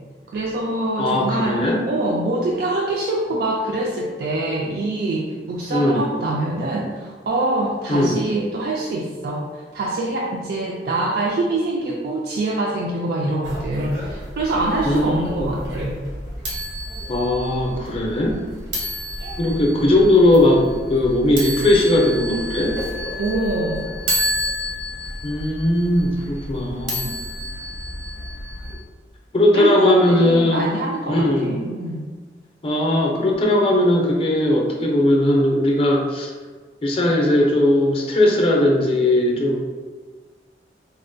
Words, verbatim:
그래서 아, 정말 그래? 어, 모든 게 하기 싫고 막 그랬을 때 이 묵상을 하고 응, 나면은 어, 응. 다시 또 할 수 있어. 다시 해, 이제 나아갈 힘이 생기고 지혜가 생기고 막 이러거든. 그래서 안 할 수가 없는 것 음, 같아. 아, 그래? 이렇게 그 정도로 막, 그 몸이 리프레시가 되고 막 그래? 오, 음, 그렇구나. 그렇다라고 그래서 하면은, 많이 하는 것 같아. 음, 음. 아, 그렇다라고 하면은 그게 어떻게 보면은 우리가 일상에서 좀 스트레스라든지 좀